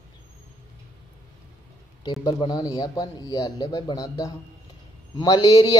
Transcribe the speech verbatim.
Table बनानी है अपन, ये हल्ले भाई बनाता हाँ। मलेरिया